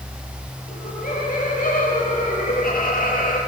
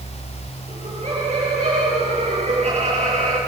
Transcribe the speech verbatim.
(no speech)